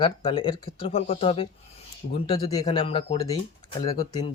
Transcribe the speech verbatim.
তাহলে এর ক্ষেত্রফল কত হবে, গুণটা যদি এখানে আমরা করে দিই তাহলে দেখো তিন